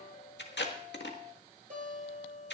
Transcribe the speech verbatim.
(no speech)